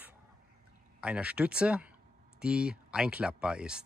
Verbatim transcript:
einer Stütze, die einklappbar ist.